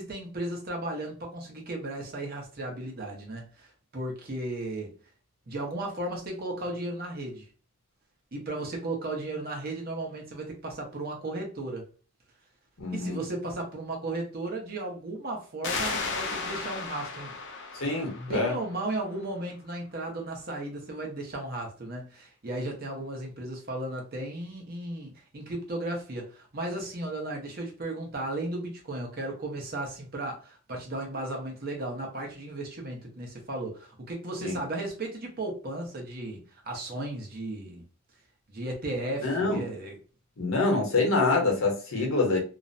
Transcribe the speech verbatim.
tem empresas trabalhando para conseguir quebrar essa irrastreabilidade, né? Porque de alguma forma você tem que colocar o dinheiro na rede. E para você colocar o dinheiro na rede, normalmente você vai ter que passar por uma corretora. Uhum. E se você passar por uma corretora, de alguma forma você vai ter que deixar um rastro. Sim. Bem é. ou mal, em algum momento na entrada ou na saída, você vai deixar um rastro, né? E aí já tem algumas empresas falando até em, em, em criptografia. Mas assim, ó, Leonardo, deixa eu te perguntar, além do Bitcoin, eu quero começar assim para para te dar um embasamento legal na parte de investimento, que nem você falou. O que, que você Sim. sabe a respeito de poupança, de ações, de, de E T F? Não, é... não, não sei nada, essas siglas aí.